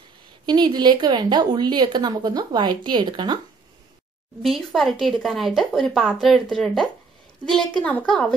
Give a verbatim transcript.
ഇനി ഇതിലേക്ക് വേണ്ട ഉള്ളിയൊക്കെ നമുക്കൊന്ന് വഴറ്റിയെടുക്കണം. ബീഫ് വഴറ്റിയെടുക്കാനായിട്ട് ഒരു പാത്രം എടുത്തിട്ടുണ്ട്. ഇതിലേക്ക് നമുക്ക്